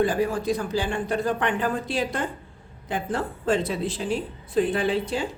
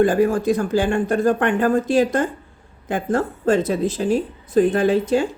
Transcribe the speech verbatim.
गुलाबी मोती संपल्यानंतर जो पांढरा मोती येतो त्यातनं वरच्या दिशेने सुई घालायची आहे.